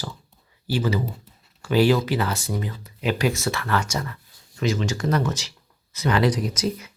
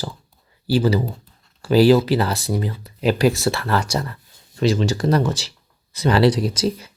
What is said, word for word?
이분의 오. 그럼 A, B 나왔으면 에프엑스 다 나왔잖아. 그럼 이제 문제 끝난 거지. 쓰면 안 해도 되겠지?